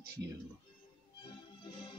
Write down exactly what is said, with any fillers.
you.